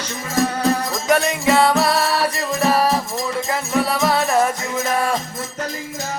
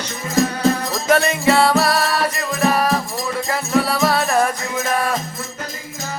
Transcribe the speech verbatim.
ముద్దలింగమా శివుడా మూడు కన్నుల వాడా శివుడా